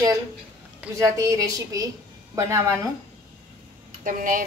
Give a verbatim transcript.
special Gujarati recipe બનાવવાનું તમને